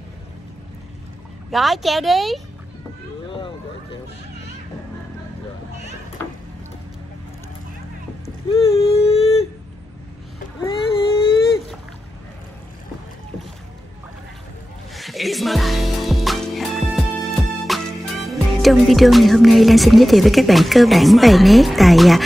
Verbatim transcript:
Rồi chèo đi. Trong video ngày hôm nay, Lan xin giới thiệu với các bạn cơ bản vài nét tại